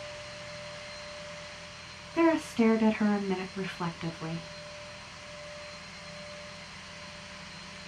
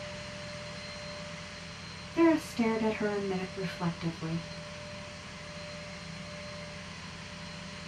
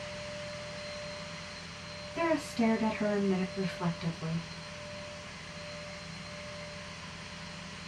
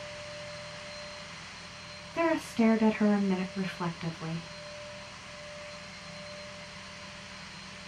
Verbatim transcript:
Thera stared at her a minute reflectively.